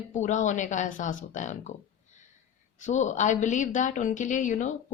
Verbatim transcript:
पूरा होने का एहसास होता है उनको। सो आई बिलीव दैट उनके लिए यू नो